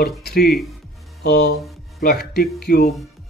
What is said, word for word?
Number three. A plastic cube